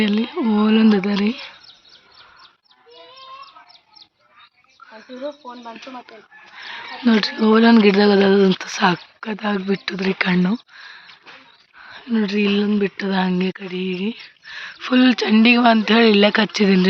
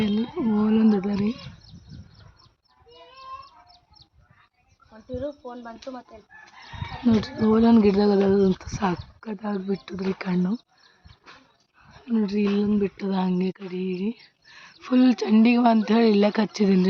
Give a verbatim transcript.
ಅಲ್ಲಿ ಓಲೊಂದು ಅದ ರೀ ನೋಡ್ರಿ ಓಲೊಂದು ಗಿಡದಾಗ ಅದಂತ ಸಕ್ಕತ್ತಾಗಿ ಬಿಟ್ಟದ್ರಿ ಕಣ್ಣು ನೋಡ್ರಿ ಇಲ್ಲೊಂದು ಬಿಟ್ಟದ ಹಂಗೆ ಕಡೆಗೆ ಫುಲ್ ಚಂಡಿಗೆ ಅಂತ ಹೇಳಿ ಇಲ್ಲೇ ಹಚ್ಚಿದೀನಿ